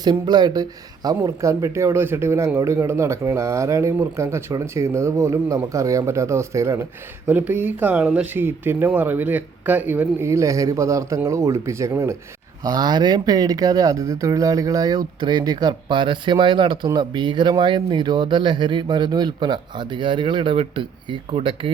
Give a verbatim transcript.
സിമ്പിളായിട്ട് ആ മുറുക്കാൻ പെട്ടി അവിടെ വെച്ചിട്ട് ഇവൻ അങ്ങോട്ടും ഇങ്ങോട്ടും നടക്കണതാണ്. ആരാണ് ഈ മുറുക്കാൻ കച്ചവടം ചെയ്യുന്നത് പോലും നമുക്കറിയാൻ പറ്റാത്ത അവസ്ഥയിലാണ്. ഇവനിപ്പോൾ ഈ കാണുന്ന ഷീറ്റിൻ്റെ മറവിലൊക്കെ ഇവൻ ഈ ലഹരി പദാർത്ഥങ്ങൾ ഒളിപ്പിച്ചേക്കണതാണ്. ആരെയും പേടിക്കാതെ അതിഥി തൊഴിലാളികളായ ഉത്തരേന്ത്യക്കാർ പരസ്യമായി നടത്തുന്ന ഭീകരമായ നിരോധ ലഹരി മരുന്ന് വിൽപ്പന അധികാരികൾ ഇടപെട്ട് ഈ കുടക്ക്